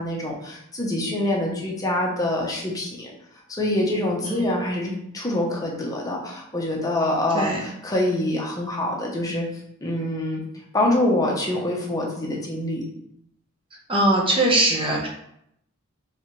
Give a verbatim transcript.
那种自己训练的居家的视频，所以这种资源还是触手可得的。我觉得，呃，对。可以很好地就是，嗯，帮助我去恢复我自己的精力。嗯，确实。